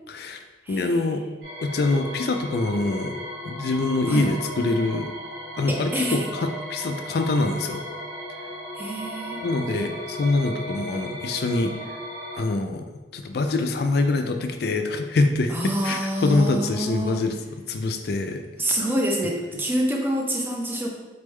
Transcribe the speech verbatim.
いや、あの、うちあの、ピザとかもあの、自分の家はい。で作れる、あの、あれ結構か、ピザって簡単なんですよ。えなので、そんなのとかもあの、一緒に、あの、ちょっとバジルさんまいぐらい取ってきて、とか言って、子供たちと一緒にバジルあ潰して、ー、すごいですね。究極の地産地消